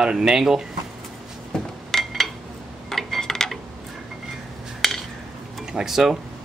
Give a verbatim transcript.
out at an angle. Like so.